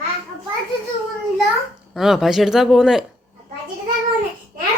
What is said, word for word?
ആ പശ എടുത്താ പോന്നെ.